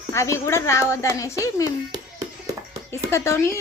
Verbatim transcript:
అవి కూడా రావద్దనేసి మేము ఇసుకతోని